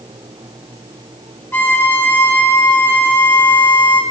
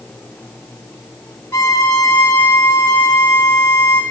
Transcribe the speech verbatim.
(no speech)